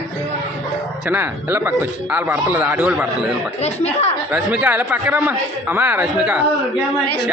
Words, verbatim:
చిన్న ఇలా పక్క వచ్చి వాళ్ళు పడతలేదు ఆడి వాళ్ళు పడతలేదు ఇలా పక్క రష్మిక ఇలా పక్కరమ్మా అమ్మా రష్మిక